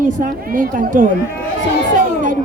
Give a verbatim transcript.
Isa, main control. So I'm saying that